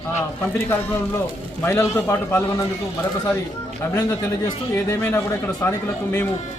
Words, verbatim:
పంపిణీ కార్యక్రమంలో మహిళలతో పాటు పాల్గొన్నందుకు మరొకసారి అభినందన తెలియజేస్తూ ఏదేమైనా కూడా ఇక్కడ స్థానికులకు మేము